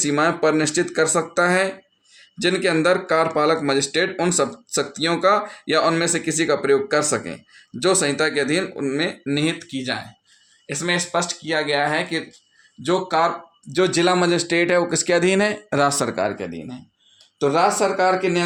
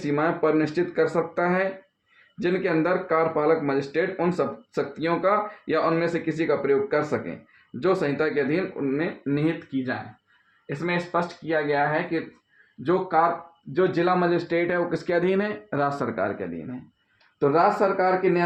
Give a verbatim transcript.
सीमाएं पर निश्चित कर सकता है, जिनके अंदर कार्यपालक मजिस्ट्रेट उन सब शक्तियों का या उनमें से किसी का प्रयोग कर सकें जो संहिता के अधीन उनमें निहित की जाए। इसमें स्पष्ट किया गया है कि जो कार जो जिला मजिस्ट्रेट है वो किसके अधीन है? राज्य सरकार के अधीन है। तो राज्य सरकार के